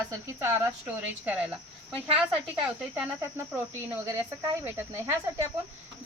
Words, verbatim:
असेल की चारा स्टोरेज करायला, मग ह्यासाठी काय होतंय त्यांना त्यातनं प्रोटीन वगैरे असं काही भेटत नाही. ह्यासाठी आपण